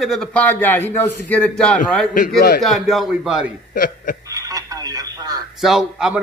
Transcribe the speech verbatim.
To the pod guy, he knows to get it done, right? We get right. it done, don't we, buddy? Yes, sir. So I'm gonna